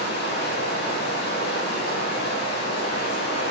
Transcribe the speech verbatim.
(no speech)